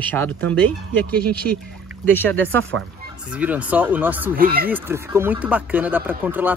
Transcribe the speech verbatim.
fechado também, e aqui a gente deixa dessa forma. Vocês viram só? O nosso registro ficou muito bacana, dá para controlar